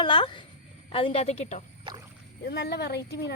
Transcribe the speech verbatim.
അതിൻ്റെ അകത്തേക്ക് ഇട്ടോ. ഇത് നല്ല വെറൈറ്റി മീനാണ്.